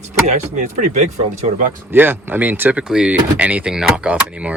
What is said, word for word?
It's pretty nice. I mean, it's pretty big for only two hundred bucks. Yeah, I mean, typically anything knockoff anymore